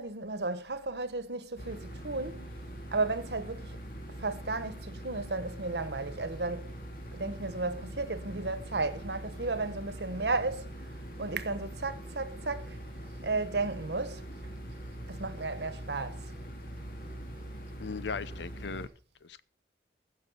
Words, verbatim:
Die sind immer so, ich hoffe, heute ist nicht so viel zu tun. Aber wenn es halt wirklich fast gar nichts zu tun ist, dann ist mir langweilig. Also dann denke ich mir so, was passiert jetzt in dieser Zeit? Ich mag das lieber, wenn so ein bisschen mehr ist und ich dann so zack, zack, zack äh, denken muss. Das macht mir halt mehr Spaß. Ja, ich denke, das